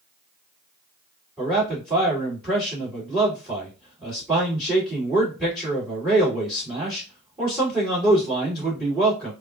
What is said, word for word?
A rapid-fire impression of a glove fight, a spine-shaking word picture of a railway smash, or something on those lines would be welcome.